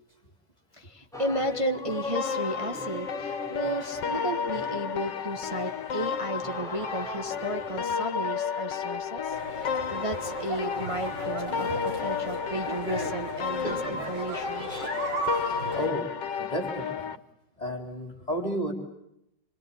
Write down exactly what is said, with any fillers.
Imagine a history essay. Will students be able to cite A I-generated historical summaries or sources? That's a minefield of potential plagiarism and misinformation. Oh, definitely. And how do you